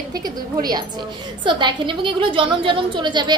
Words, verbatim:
থেকে দুই ভরি আছে। সো দেখেন, এবং এগুলো জনম জনম চলে যাবে।